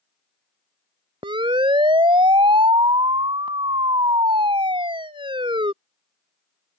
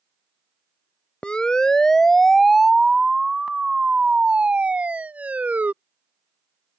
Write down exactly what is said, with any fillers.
(no speech)